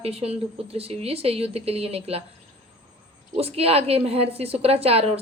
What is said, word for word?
कि शुंभ पुत्र शिव जी से युद्ध के लिए निकला। उसके आगे महर्षि शुक्राचार्य और